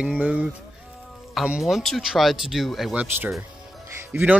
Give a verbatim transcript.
move. I want to try to do a Webster. If you don't